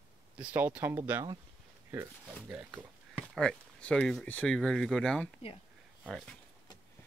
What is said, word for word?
Just all tumble down? Here, okay, cool. All right, so you so you ready to go down? Yeah. All right.